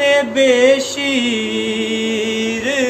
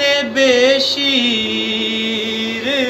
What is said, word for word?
বেশি